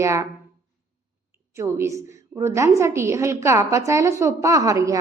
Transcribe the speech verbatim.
घ्या. चोवीस. वृद्धांसाठी हलका, पचायला सोपा आहार घ्या.